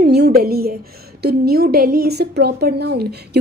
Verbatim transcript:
New Delhi है, तो new Delhi is a proper noun.